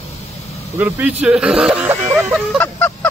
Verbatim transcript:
We're gonna beat you.